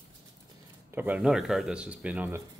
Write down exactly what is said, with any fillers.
Talk about another card that's just been on the